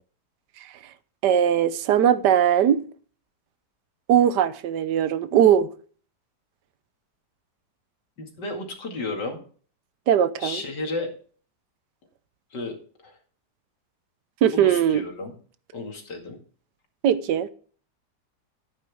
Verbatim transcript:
Ee, sana ben U harfi veriyorum. U. Ve Utku diyorum. De bakalım. Şehire ı, Ulus diyorum. Ulus dedim. Peki.